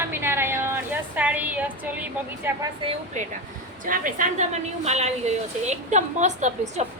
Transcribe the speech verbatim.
Swaminarayan. Yes sari, yes choli, બગીચા પાસે ઉપલેટા. જો આપણે સાંધામાં ન્યૂ માલ આવી ગયો છે, એકદમ મસ્ત પીસ. જો